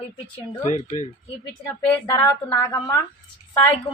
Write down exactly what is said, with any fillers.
ఇప్పించిండు. ఇప్పించిన పేరు దరావతు నాగమ్మ, సాయి కుమార్.